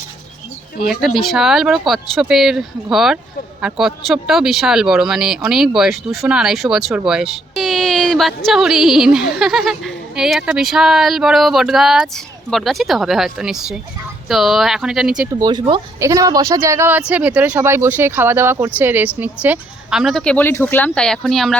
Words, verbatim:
এই একটা বিশাল বড় কচ্ছপের ঘর, আর কচ্ছপটাও বিশাল বড়, মানে অনেক বয়স, দুশো না আড়াইশো বছর বয়স। এই বাচ্চা হরিণ। এই একটা বিশাল বড় বটগাছ, বটগাছই তো হবে হয়তো নিশ্চয়ই। তো এখন এটা নিচে একটু বসবো, এখানে আমার বসার জায়গাও আছে, ভেতরে সবাই বসে খাওয়া দাওয়া করছে, রেস্ট নিচ্ছে। আমরা তো কেবলই ঢুকলাম, তাই এখনই আমরা